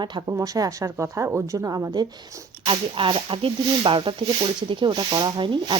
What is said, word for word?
ঠাকুরমশাই আসার কথা, ওর জন্য আমাদের আগে আর আগের দিনে বারোটা থেকে পড়েছে দেখে ওটা করা হয়নি। আর